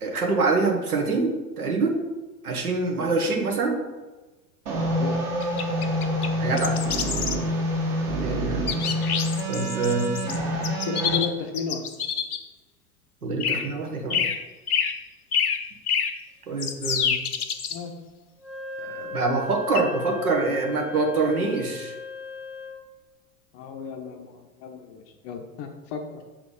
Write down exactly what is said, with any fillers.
خدوا بعديها بسنتين تقريبا عشرين واحد وعشرين مثلا يا جدع. تخمينات والله تخمينات واحدة كمان. طيب بقى بفكر بفكر ما توترنيش. اه يلا يلا يا باشا يلا فكر.